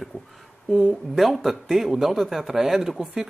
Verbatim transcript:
O delta T, o delta tetraédrico, fica